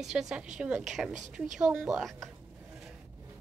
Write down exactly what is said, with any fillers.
This was actually my chemistry homework.